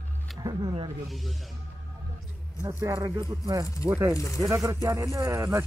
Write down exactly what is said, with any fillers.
ምን ያርገው ቦታ ነው እነሱ ያረገጡት ቦታ የለም ቤተክርስቲያን የለ